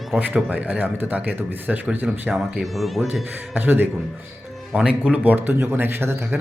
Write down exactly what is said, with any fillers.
কষ্ট পায়, আরে আমি তো তাকে এত বিশ্বাস করেছিলাম, সে আমাকে এভাবে বলছে। আসলে দেখুন, অনেকগুলো বর্তন যখন একসাথে থাকে